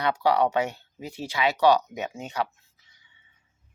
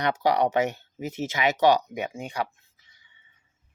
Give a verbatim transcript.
ครับก็เอาไปวิธีใช้ก็แบบนี้ครับ